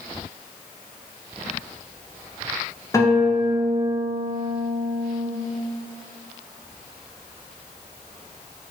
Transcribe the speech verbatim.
(no speech)